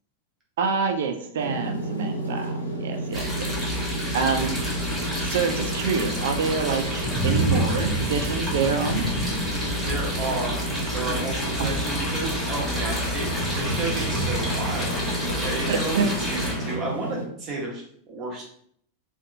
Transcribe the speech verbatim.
Ah, yes, Sam, Samantha. Yes, yes. Um, so just curious, are there like any more Disney there on? There are there are multiple types of beavers. Oh man, it, the coast is so wide. It, it's really confusing too. I want to say there's four